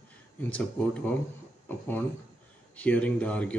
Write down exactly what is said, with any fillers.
in support of upon hearing the argument